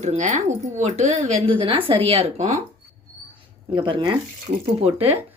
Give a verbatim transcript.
போட்டுருங்க. உப்பு போட்டு வெந்ததுன்னா சரியாக இருக்கும். இங்கே பாருங்கள், உப்பு போட்டு